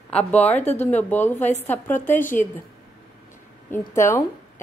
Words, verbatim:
a borda do meu bolo vai estar protegida. Então,